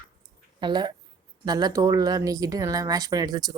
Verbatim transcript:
நல்லா நல்லா தோலெலாம் நீக்கிட்டு நல்லா மேஷ் பண்ணி எடுத்து வச்சுக்கோ.